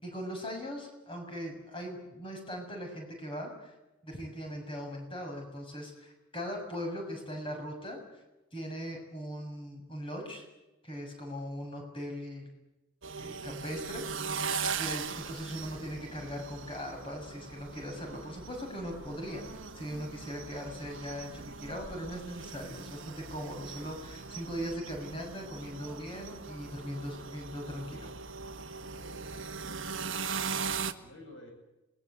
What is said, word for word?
Y con los años, aunque hay, no es tanta la gente que va, definitivamente ha aumentado. Entonces, cada pueblo que está en la ruta tiene un, un lodge, que es como un hotel campestre. Entonces uno no tiene que cargar con carpas si es que no quiere hacerlo. Por supuesto que uno podría, si uno quisiera quedarse ya en Chuquicirao, pero no es necesario, es bastante cómodo. Solo cinco días de caminata, comiendo bien y durmiendo, durmiendo tranquilo.